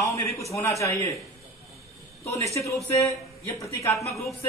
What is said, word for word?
गांव में भी कुछ होना चाहिए। तो निश्चित रूप से ये प्रतीकात्मक रूप से